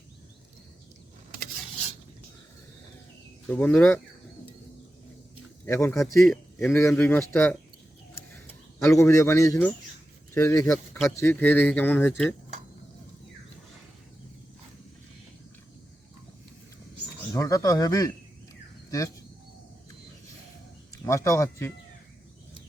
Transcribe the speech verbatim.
তো বন্ধুরা এখন খাচ্ছি আমেরিকান রুই মাছটা আলু কপি দিয়ে বানিয়েছিল, সেটা দিয়ে খাচ্ছি, খেয়ে দেখি কেমন হয়েছে। ঝোলটা তো হেভি টেস্ট, মাছটাও খাচ্ছি।